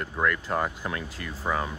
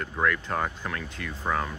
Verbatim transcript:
Grape Talks coming to you from